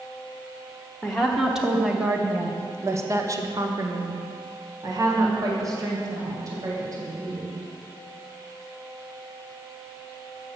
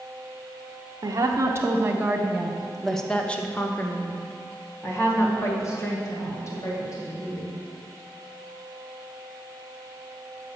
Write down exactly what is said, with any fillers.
I have not told my garden yet, lest that should conquer me. I have not quite the strength now to break it to the view.